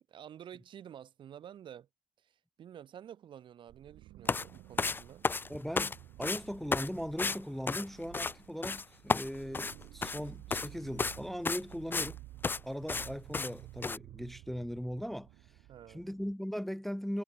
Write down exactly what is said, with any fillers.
Androidçiydim aslında ben de. Bilmiyorum, sen ne kullanıyorsun abi? Ne düşünüyorsun bu konusunda? Ya ben iOS'ta kullandım, Android'de kullandım. Şu an aktif olarak e, son sekiz yıldır falan Android kullanıyorum. Arada iPhone'da tabii geçiş dönemlerim oldu ama He. şimdi telefondan beklentim ne